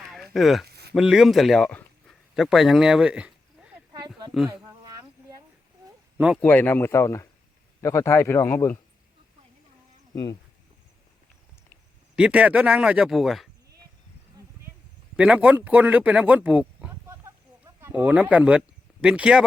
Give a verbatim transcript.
เออมันลืมแต่แล้วจักไปอย่างแน่เว้ยเนาะกล้วยนะมือเต้านะแล้วเขาทายพี่น้องเขาเบิ่งอืมติดแท้ตัวนางหน่อยจะปลูกอ่ะเป็นน้ำข้นคนหรือเป็นน้ำข้นปลูกโอ้น้ำกันเบิดเป็นเคี้ย